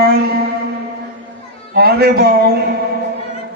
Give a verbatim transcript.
आरोबाव